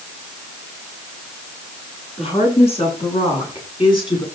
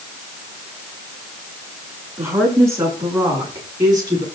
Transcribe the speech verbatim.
The hardness of the rock is to the